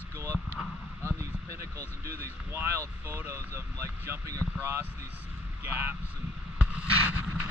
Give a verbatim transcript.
go up on these pinnacles and do these wild photos of them like jumping across these gaps and